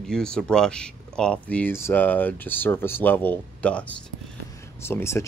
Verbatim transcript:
use the brush off these uh, just surface level dust. So let me set